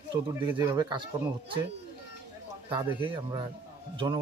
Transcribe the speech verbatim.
চতুর্দিকে যেভাবে কাজকর্ম হচ্ছে তা দেখে আমরা জন